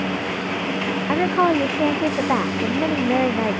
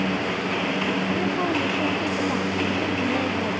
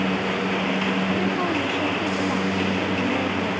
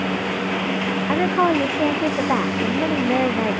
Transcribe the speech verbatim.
I recall initially I hit the back and hitting there like